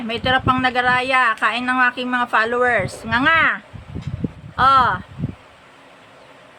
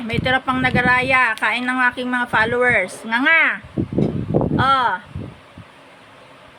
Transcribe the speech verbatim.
May tira pang nagaraya. Kain ng aking mga followers. Nga nga. Oh.